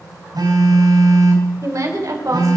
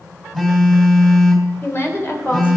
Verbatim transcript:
Imagine a coffee